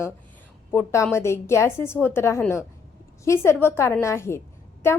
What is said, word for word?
पोटामध्ये गॅसेस होत राहणं ही सर्व कारणं आहेत. त्या